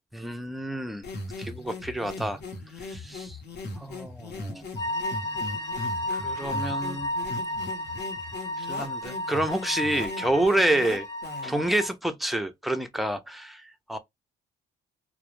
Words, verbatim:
음, 기구가 필요하다. 어, 그러면 필요한데. 그럼 혹시 겨울에 동계 스포츠, 그러니까